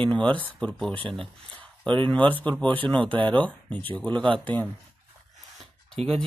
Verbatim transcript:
Inverse proportion है और inverse proportion होता है एरो नीचे को लगाते हैं हम, ठीक है जी।